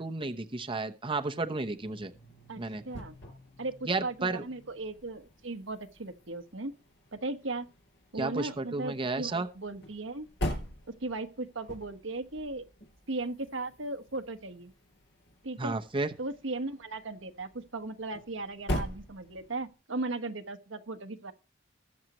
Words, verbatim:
To नहीं देखी शायद। हाँ, पुष्पा टू नहीं देखी मुझे मैंने। अच्छा, अरे यार पुष्पा टू का पर ना मेरे को एक चीज़ बहुत अच्छी लगती है उसमें, पता है क्या? क्या वो ना पुष्पा टू में मतलब क्या है उसकी ऐसा? वाइफ बोलती है, उसकी वाइफ पुष्पा को बोलती है कि सीएम के साथ फोटो चाहिए, ठीक है? हाँ फिर तो वो सीएम ना मना कर देता है पुष्पा को, मतलब ऐसे ही ग्यारह ग्यारह आदमी समझ लेता है और मना कर देता है उसके साथ फोटो खिंचवा